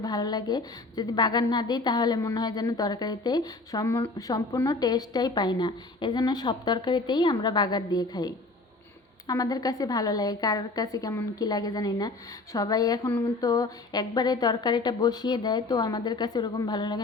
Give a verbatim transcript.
ভালো লাগে। যদি বাগার না দিই তাহলে মনে হয় যেন তরকারিতে সম্পূর্ণ টেস্টটাই পাই না। এজন্য সব তরকারিতেই আমরা বাগার দিয়ে খাই। আমাদের কাছে ভালো লাগে, কারোর কাছে কেমন কি লাগে জানি না। সবাই এখন তো একবারে তরকারিটা বসিয়ে দেয়, তো আমাদের কাছে ওরকম ভালো লাগে।